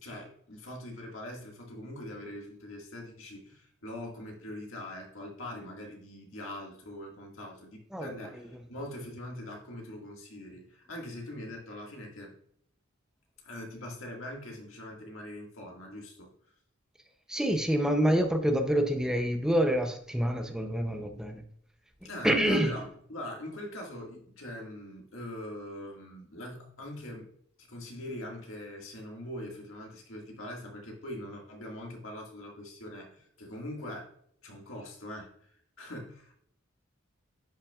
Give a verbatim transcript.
Cioè, il fatto di fare palestra, il fatto comunque di avere risultati estetici lo ho come priorità, ecco, al pari magari di, di altro e quant'altro. No, Dipende dai. molto effettivamente da come tu lo consideri. Anche se tu mi hai detto alla fine che eh, ti basterebbe anche semplicemente rimanere in forma, giusto? Sì, sì, ma, ma io proprio davvero ti direi due ore alla settimana secondo me vanno bene. Eh, allora, guarda, in quel caso, cioè, mh, ehm, la- anche, ti consideri anche se non vuoi effettivamente iscriverti in palestra, perché poi non abbiamo anche parlato della questione che comunque c'è un costo, eh.